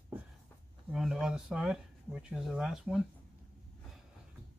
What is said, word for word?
We're on the other side, which is the last one.